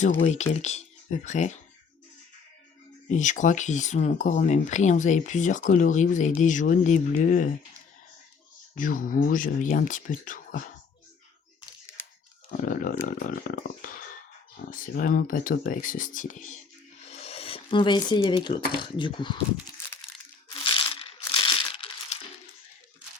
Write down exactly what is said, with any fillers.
euros et quelques à peu près. Et je crois qu'ils sont encore au même prix. Vous avez plusieurs coloris, vous avez des jaunes, des bleus, euh, du rouge, il y a un petit peu de tout, quoi. Oh là là là là là là. C'est vraiment pas top avec ce stylet. On va essayer avec l'autre, du coup.